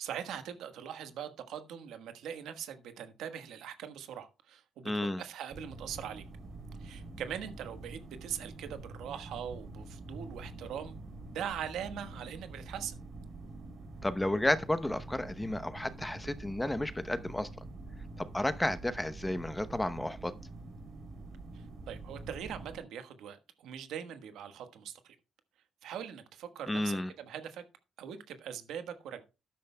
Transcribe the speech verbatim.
ساعتها هتبدأ تلاحظ بقى التقدم لما تلاقي نفسك بتنتبه للأحكام بسرعة إمم. وبتوقفها قبل ما تأثر عليك. كمان انت لو بقيت بتسأل كده بالراحة وبفضول واحترام، ده علامة على انك بتتحسن. طب لو رجعت برضه لأفكار قديمة أو حتى حسيت إن أنا مش باتقدم أصلًا، طب أرجّع الدافع إزاي من غير طبعًا ما أُحبط؟ طيب هو التغيير عامة بياخد وقت ومش دايما بيبقى على خط مستقيم، فحاول انك تفكر نفسك إمم. كده بهدفك او اكتب اسبابك ورا